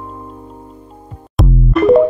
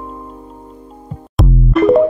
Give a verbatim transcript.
(no speech)